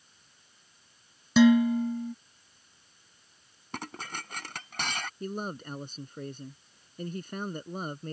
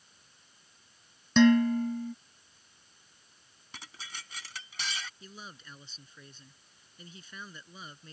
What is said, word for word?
He loved Allison Frazen, and he found that love made